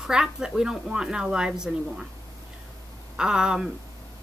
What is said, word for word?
crap that we don't want in our lives anymore. Um,